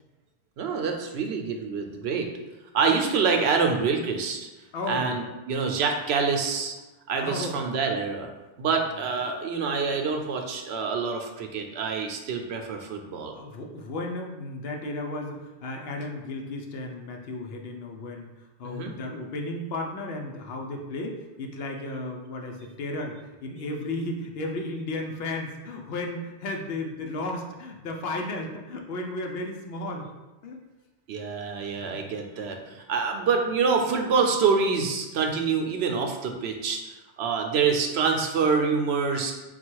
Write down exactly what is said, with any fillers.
No, that's really good, great. I used to like Aaron Gilchrist Oh, and you know Jack Callis. I was oh, from that era, but uh, you know I, I don't watch uh, a lot of cricket. I still prefer football. Wh- when uh, that era was uh, Adam Gilchrist and Matthew Hayden, uh, when uh, the Hmm. opening partner and how they play it, like uh, what I say, terror in every every Indian fans when they, they lost the final when we are very small. Yeah, yeah, I get that. Uh, but you know, football stories continue even off the pitch. Uh, there is transfer rumors,